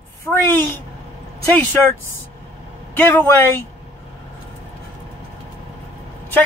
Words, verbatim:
free t-shirts giveaway.